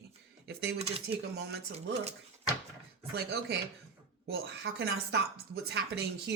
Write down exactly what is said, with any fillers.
If they would just take a moment to look, it's like, okay, well, how can I stop what's happening here?